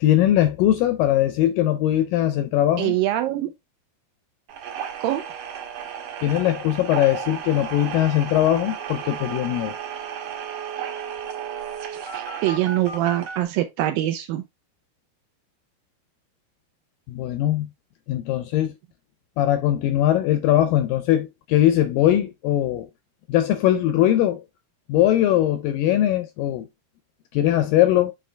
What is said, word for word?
Tienen la excusa para decir que no pudiste hacer el trabajo. Ella, ¿cómo? Tienen la excusa para decir que no pudiste hacer el trabajo porque te dio miedo. Ella no va a aceptar eso. Bueno, entonces, para continuar el trabajo, entonces, ¿qué dices? ¿Voy o ya se fue el ruido? ¿Voy o te vienes o quieres hacerlo?